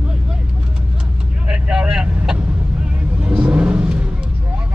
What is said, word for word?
Hey, go around.